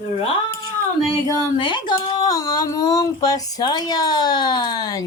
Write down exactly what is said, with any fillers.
Ra, mega mega ang among pasayan.